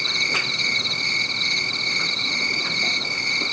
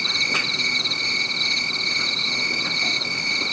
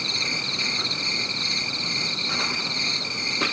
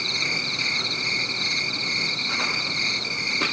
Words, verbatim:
(no speech)